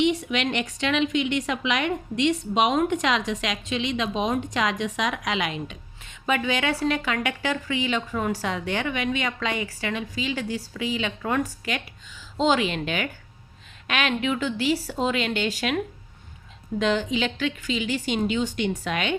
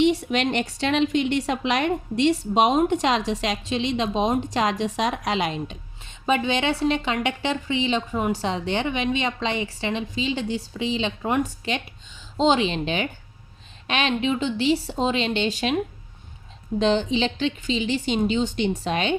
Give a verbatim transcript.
is when external field is applied, these bound charges, actually the bound charges are aligned. But whereas in a conductor free electrons are there, when we apply external field, these free electrons get oriented, and due to this orientation the electric field is induced inside.